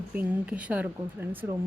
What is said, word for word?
பிங்கிஷாக இருக்கும் ஃப்ரெண்ட்ஸ். ரொம்ப